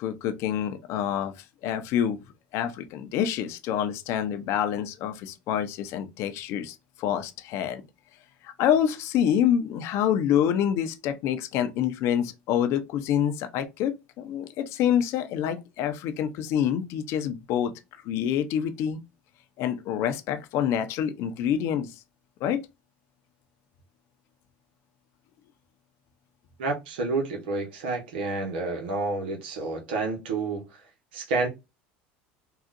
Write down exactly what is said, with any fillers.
cooking uh, a few African dishes to understand the balance of spices and textures firsthand. I also see how learning these techniques can influence other cuisines I cook. It seems uh, like African cuisine teaches both creativity and respect for natural ingredients, right? Absolutely, bro. Exactly. And uh, now let's uh, turn to Scan